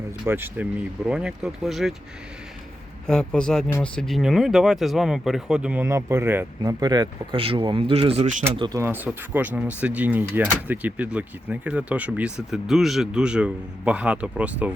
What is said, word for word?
Ось бачите, мій бронік тут лежить по задньому сидінню. Ну і давайте з вами переходимо наперед. Наперед покажу вам. Дуже зручно тут у нас от в кожному сидінні є такі підлокітники для того, щоб їздити дуже-дуже багато просто